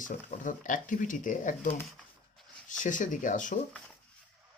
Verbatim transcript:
অর্থাৎ অ্যাক্টিভিটিতে একদম শেষের দিকে আসো।